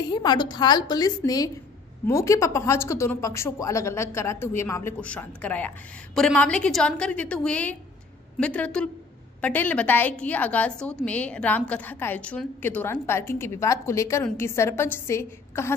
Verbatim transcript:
ही माडूथाल police ने मौके पर पहुंचकर दोनों पक्षों को अलग अलग कराते हुए मामले को शांत कराया। पूरे मामले की जानकारी देते हुए मित्र अतुल पटेल ने बताया कि आगासोद में रामकथा का आयोजन के दौरान पार्किंग के विवाद को लेकर उनकी सरपंच से कहा